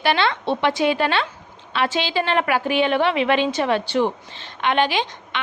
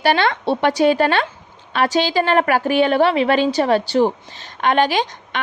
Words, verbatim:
చేతన, ఉపచేతన, అచేతనల ప్రక్రియలుగా వివరించవచ్చు. అలాగే